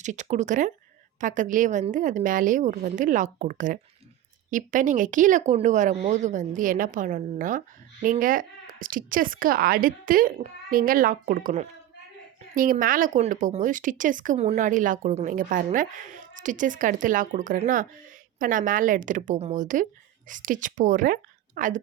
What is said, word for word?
Stitch கொடுக்குறேன், பக்கத்துலேயே வந்து அது மேலேயே ஒரு வந்து லாக் கொடுக்குறேன். இப்போ நீங்கள் கீழே கொண்டு வரும்போது வந்து என்ன பண்ணணுன்னா, நீங்கள் ஸ்டிச்சஸ்க்கு அடுத்து நீங்கள் லாக் கொடுக்கணும். நீங்கள் மேலே கொண்டு போகும்போது ஸ்டிச்சஸ்க்கு முன்னாடி லாக் கொடுக்கணும். இங்கே பாருங்கள், ஸ்டிச்சஸ்க்கு அடுத்து லாக் கொடுக்குறேன்னா இப்போ நான் மேலே எடுத்துகிட்டு போகும்போது ஸ்டிச் போடுறேன், அது